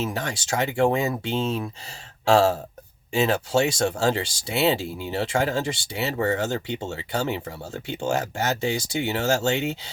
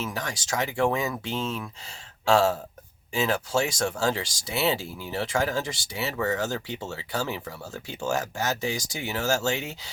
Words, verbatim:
nice. Try to go in being uh, in a place of understanding, you know, try to understand where other people are coming from. Other people have bad days too. You know that lady?